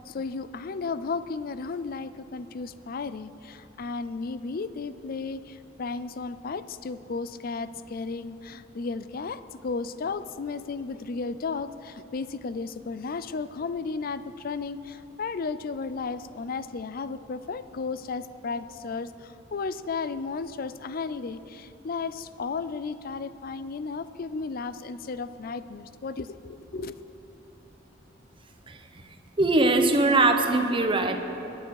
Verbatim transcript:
So you end up walking around like a confused pirate, and maybe they play pranks on pets too. Ghost cats carrying real cats, ghost dogs messing with real dogs. Basically, a supernatural comedy network running parallel to our lives. Honestly, I would prefer ghosts as pranksters over scary monsters any day. Life's already terrifying enough. Give me laughs instead of nightmares. What do you say? Yes, you're absolutely right.